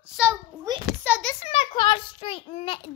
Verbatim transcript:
So we so this is my cross street.